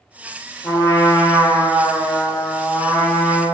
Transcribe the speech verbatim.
(no speech)